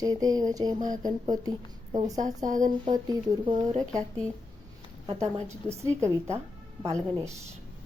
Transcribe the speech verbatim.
जय देव जय मा गणपती, कंसाचा गणपती दुर्वर ख्याती. आता माझी दुसरी कविता बालगणेश.